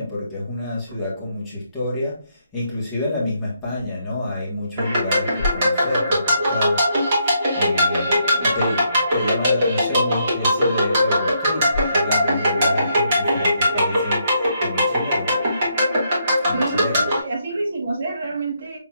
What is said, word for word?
porque es una ciudad con mucha historia, inclusive en la misma España, ¿no? Hay muchos lugares que conocer, que eh, te, te llama la atención una especie de Eurotrip, hablando de viajes por diferentes países en Chile. Así lo hicimos, ¿eh? Realmente